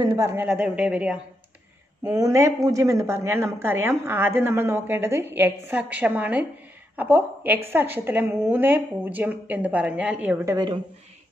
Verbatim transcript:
എന്ന് പറഞ്ഞാൽ അത് എവിടെ വരിക? മൂന്ന് പൂജ്യം എന്ന് പറഞ്ഞാൽ നമുക്കറിയാം ആദ്യം നമ്മൾ നോക്കേണ്ടത് എക്സ് അക്ഷമാണ്. അപ്പോൾ എക്സ് അക്ഷത്തിലെ മൂന്ന് പൂജ്യം എന്ന് പറഞ്ഞാൽ എവിടെ വരും?